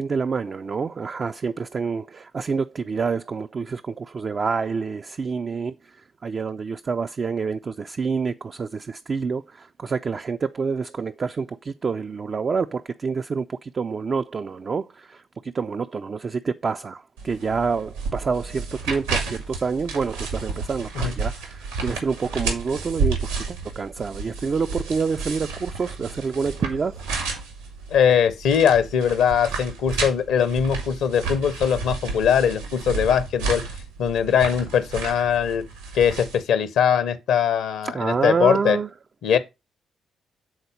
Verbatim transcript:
de la mano, ¿no? Ajá, siempre están haciendo actividades, como tú dices, concursos de baile, cine. Allá donde yo estaba hacían eventos de cine, cosas de ese estilo, cosa que la gente puede desconectarse un poquito de lo laboral porque tiende a ser un poquito monótono, ¿no? Un poquito monótono, no sé si te pasa, que ya pasado cierto tiempo, ciertos años, bueno, tú estás empezando, pero ya tiende a ser un poco monótono y un poquito cansado. ¿Y has tenido la oportunidad de salir a cursos, de hacer alguna actividad? Eh, sí, a decir verdad, hacen cursos, los mismos cursos de fútbol son los más populares, los cursos de básquetbol, donde traen un personal que es especializado en esta, en este deporte. Ah, Y es,